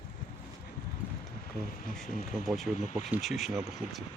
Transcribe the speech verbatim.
Така машинка, бачу, одну по хімчищі або хлопці